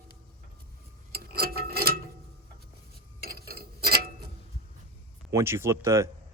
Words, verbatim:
Once you flip the